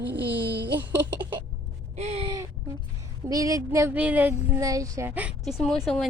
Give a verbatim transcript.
Bilag na bilag na siya. Chismoso man